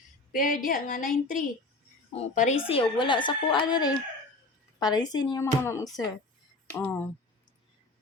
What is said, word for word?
Pair diha nga nine three. Oh, parisi og wala sa kuha dire. Parisi niyo mga ma'am sir. Oh.